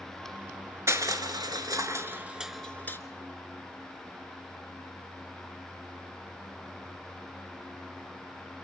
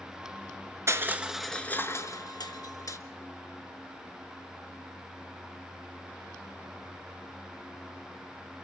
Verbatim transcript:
(no speech)